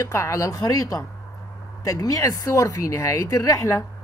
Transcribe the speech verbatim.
على الخريطة. تجميع الصور في نهاية الرحلة.